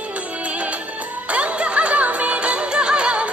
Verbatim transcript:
(no speech)